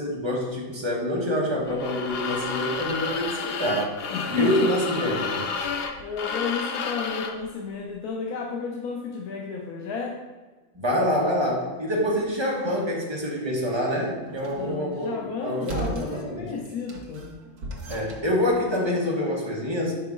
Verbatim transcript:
gosta de tipo cérebro, não tirar o chapéu para não ver o nascimento, cara. E o nascimento? Eu não sei falar do nascimento, então daqui a pouco eu te dou um feedback depois, já? Vai lá, vai lá. E depois a gente já vamos, que a gente esqueceu de mencionar, né? Que é um. Já vamos, já vamos, é conhecido, pô. É, eu vou aqui também resolver umas coisinhas.